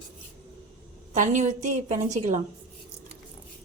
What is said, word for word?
தண்ணி ஊற்றி பிணைச்சிக்கலாம்.